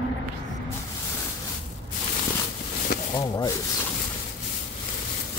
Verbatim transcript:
All right.